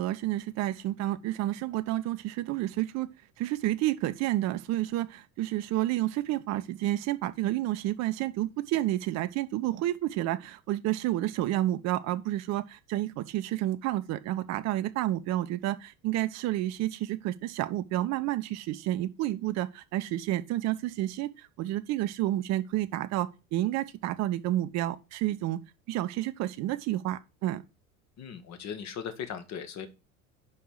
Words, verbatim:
呃，甚至是在平常日常的生活当中，其实都是随处随时随地可见的。所以说就是说利用碎片化的时间，先把这个运动习惯先逐步建立起来，先逐步恢复起来，我觉得是我的首要目标，而不是说想一口气吃成胖子，然后达到一个大目标。我觉得应该设立一些切实可行的小目标，慢慢去实现，一步一步的来实现，增强自信心。我觉得这个是我目前可以达到，也应该去达到的一个目标，是一种比较切实可行的计划。嗯。嗯，我觉得你说的非常对，所以